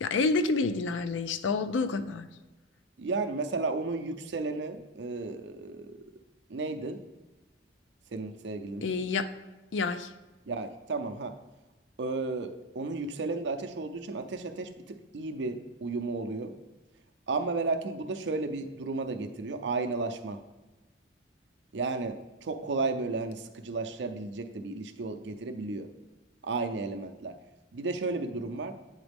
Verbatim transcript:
Ya eldeki bilgilerle işte olduğu kadar. Yani mesela onun yükseleni e, neydi? Senin E, sevgilinin. ya, yay. Ya tamam ha. Ee, onun yükseleni de ateş olduğu için ateş ateş bir tık iyi bir uyumu oluyor. Ama ve lakin bu da şöyle bir duruma da getiriyor. Aynalaşma. Yani çok kolay böyle hani sıkıcılaşabilecek de bir ilişki ol- getirebiliyor. Aynı elementler. Bir de şöyle bir durum var.